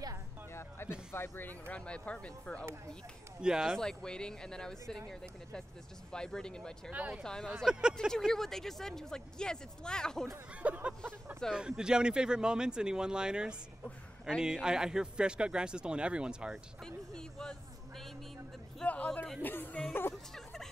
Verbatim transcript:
Yeah. Yeah, I've been vibrating around my apartment for a week. Yeah. Just like waiting, and then I was sitting here, they can attest to this, just vibrating in my chair the whole time. I was like, did you hear what they just said? And she was like, yes, it's loud. So. Did you have any favorite moments, any one-liners? Or any, I, mean, I, I hear fresh cut grass is still in everyone's heart. And he was naming the people the other in his name.